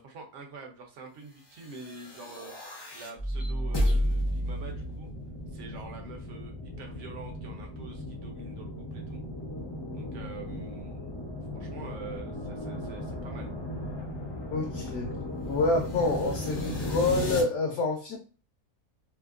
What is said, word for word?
Franchement incroyable, genre c'est un peu une victime mais genre euh, la pseudo euh, Big Mama du coup, c'est genre la meuf euh, hyper violente qui en impose, qui domine dans le couple et tout. Donc euh, franchement euh, c'est pas mal. Ok. Ouais après en, en série drôle, enfin en film.